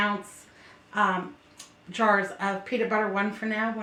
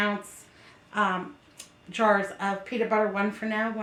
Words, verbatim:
ounce um, jars of peanut butter, one for now,